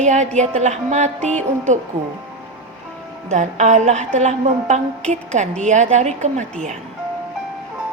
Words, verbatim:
Dia telah mati untukku, dan Allah telah membangkitkan dia dari kematian.